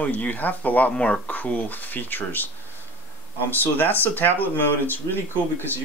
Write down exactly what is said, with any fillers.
You have a lot more cool features. Um, so that's the tablet mode. It's really cool because you